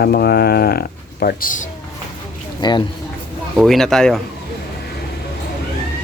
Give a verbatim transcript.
mga parts. Ayan, uwi na tayo.